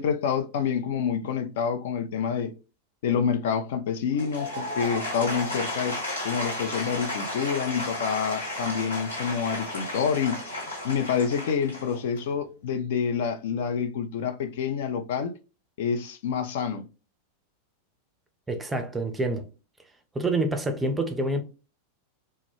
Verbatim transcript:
he estado también como muy conectado con el tema de, de los mercados campesinos, porque he estado muy cerca de como los procesos de agricultura, mi papá también es como agricultor y, y me parece que el proceso desde la, la agricultura pequeña, local, es más sano. Exacto, entiendo. Otro de mis pasatiempos que ya voy a